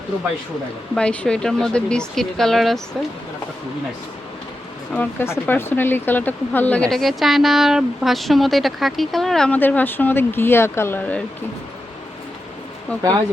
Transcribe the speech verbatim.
মাত্র বাইশশো টাকা। বাইশশো এটার মধ্যে বিস্কিট কালার আছে, কালারটা খুবই নাইস। আমার কাছে পার্সোনালি কালারটা খুব ভালো লাগে। এটাকে চায়নার ভাষ্য মতে এটা খাকি কালার, আমাদের ভাষ্য মতে ঘিয়া কালার আর কি। ওকে